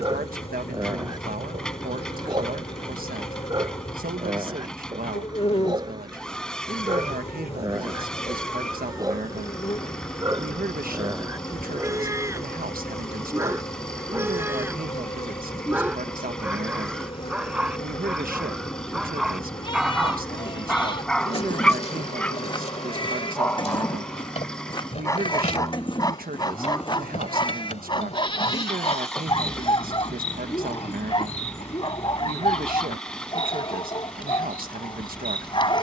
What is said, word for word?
That includes power, port, color, or sound. Some of these say, wow, I love this melody. Even during our occasional visits to this part of South America, we heard of a shell, two churches, and a house having been destroyed. Even during our occasional visits to this part of South America, we heard of a ship, two churches, and a house having been destroyed. Even during our occasional visits to this part of South America, we heard of a ship, two churches, and a house having been destroyed. Even during our occasional visits to this part of South America, we heard of a ship, two churches, and a house having been destroyed.